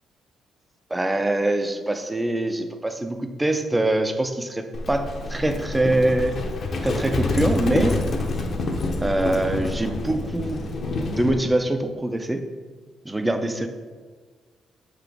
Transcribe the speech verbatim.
Bah, j'ai passé, j'ai pas passé beaucoup de tests. euh, je pense qu'il serait pas très très très très concluant, mais euh, j'ai beaucoup de motivation pour progresser. Je regardais ces